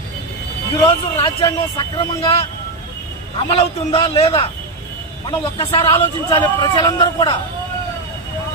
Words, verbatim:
ఈరోజు రాజ్యాంగం సక్రమంగా అమలవుతుందా లేదా మనం ఒక్కసారి ఆలోచించాలి ప్రజలందరూ కూడా.